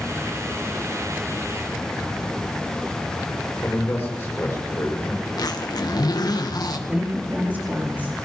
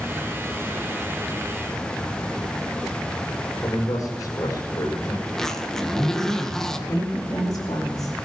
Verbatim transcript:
Coming up,